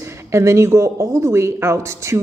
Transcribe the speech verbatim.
and then you go all the way out to